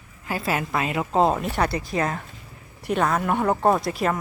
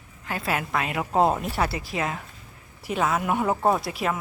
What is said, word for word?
ให้แฟนไปแล้วก็นิชาจะเคลียร์ที่ร้านเนาะแล้วก็จะเคลียร์